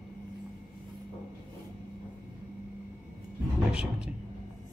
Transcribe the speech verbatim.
देख सकते हैं।